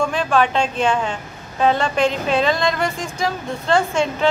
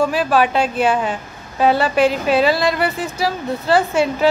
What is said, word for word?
में बांटा गया है। पहला पेरिफेरल नर्वस सिस्टम, दूसरा सेंट्रल